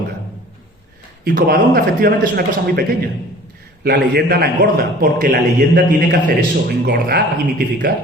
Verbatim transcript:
Y Covadonga efectivamente es una cosa muy pequeña. La leyenda la engorda, porque la leyenda tiene que hacer eso, engordar y mitificar.